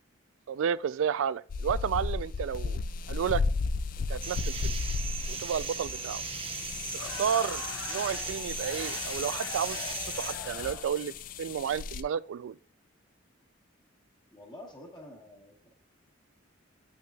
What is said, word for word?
صديقي ازاي حالك الوقت يا معلم؟ انت لو قالوا لك انت هتمثل فيلم وتبقى البطل بتاعه، تختار نوع الفيلم يبقى ايه؟ او لو حتى عاوز قصته حتى، يعني لو انت قول لي فيلم معين في دماغك قوله لي. والله يا صديقي انا